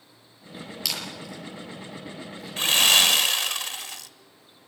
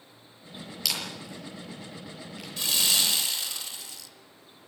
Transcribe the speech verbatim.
(no speech)